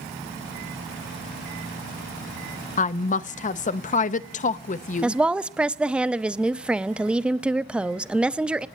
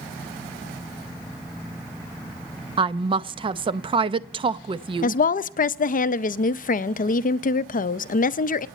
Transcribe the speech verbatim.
I must have some private talk with you. As Wallace pressed the hand of his new friend to leave him to repose, a messenger